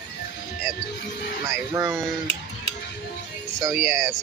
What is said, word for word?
at my room. So yes,